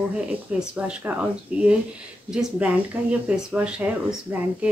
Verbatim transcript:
वो है एक फेस वॉश का, और ये जिस ब्रांड का ये फेस वॉश है उस ब्रांड के